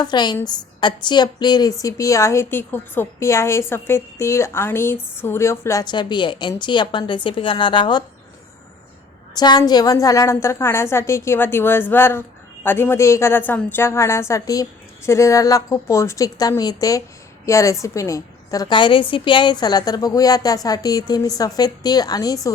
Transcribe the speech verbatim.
Friends, आजची आपली recipe आहे ती खूप सोपी आहे। सफेद तीळ आणि सूर्यफुलाच्या बिया यांची आपण रेसिपी करणार आहोत। छान जेवण झाल्यानंतर खाण्यासाठी किंवा दिवसभर आधीमध्ये एखादा चमचा खाण्यासाठी शरीराला खूप पौष्टिकता मिळते या रेसिपीने। तर काय रेसिपी आहे चला तर बघूया। त्यासाठी इथे मी सफेद तीळ आणि